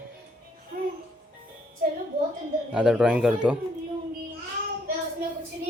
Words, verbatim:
चलो बहुत अंदर। दादा ड्राइंग कर दो। मैं उसमें कुछ नहीं